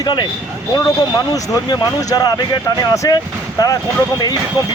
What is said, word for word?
কালে কোনো রকম মানুষ ধর্মীয় মানুষ যারা আবেগের টানে আসে তারা কোনো রকম এই রকম